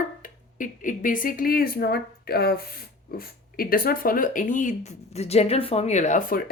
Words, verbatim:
it, it basically is not uh, f- f- it does not follow any the general formula for